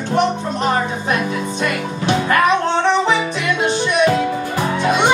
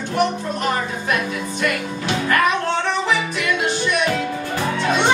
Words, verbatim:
Quote from our defendant's tape. I wanna whipped in the shade.